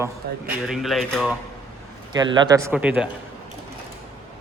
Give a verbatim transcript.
Ring light ಎಲ್ಲ ತರಿಸ್ಕೊಟ್ಟಿದ್ದೆ.